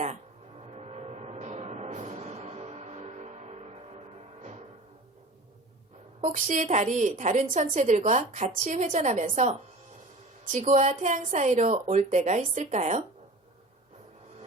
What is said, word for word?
혹시 달이 다른 천체들과 같이 회전하면서 지구와 태양 사이로 올 때가 있을까요?